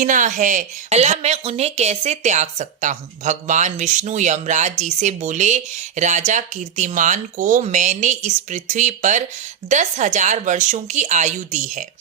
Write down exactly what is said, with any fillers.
है, भला मैं उन्हें कैसे त्याग सकता हूँ। भगवान विष्णु यमराज जी से बोले, राजा कीर्तिमान को मैंने इस पृथ्वी पर दस हजार वर्षों की आयु दी है।